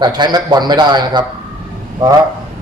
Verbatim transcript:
แต่ใช้แม็กบอลไม่ได้นะครับเพราะ